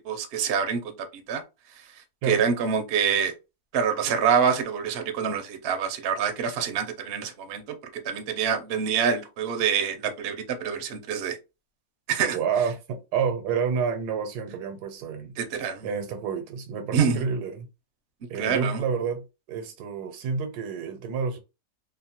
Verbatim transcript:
los que se abren con tapita, que Claro. eran como que, claro, lo cerrabas y lo volvías a abrir cuando lo necesitabas. Y la verdad es que era fascinante también en ese momento, porque también tenía, vendía el juego de la culebrita, pero versión tres D, Wow. Oh, era una innovación que habían puesto en, literal. en estos jueguitos. Me parece increíble. Eh, yo, la Claro. verdad, esto, siento que el tema de los